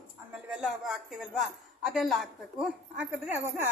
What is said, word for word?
ಆಮೇಲೆ ಇವೆಲ್ಲ ಹಾಕ್ತೀವಲ್ವಾ ಅದೆಲ್ಲ ಹಾಕಬೇಕು. ಹಾಕಿದ್ರೆ ಅವಾಗ